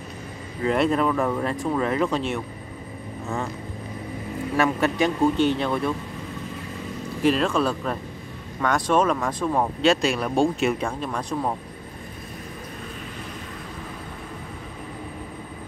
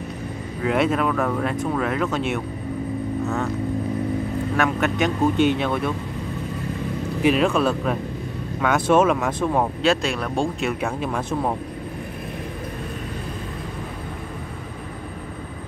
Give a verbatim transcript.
Rễ thì nó bắt đầu đang xuống rễ rất là nhiều. Đó. năm cánh trắng Củ Chi nha cô chú. Kia này rất là lực rồi. Mã số là mã số một, giá tiền là bốn triệu chẳng cho mã số một.